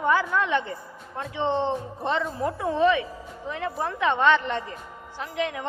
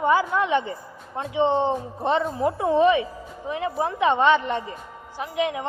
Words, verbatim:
વાર ના લાગે, પણ જો ઘર મોટું હોય તો એને બનતા વાર લાગે. સમજાય ને?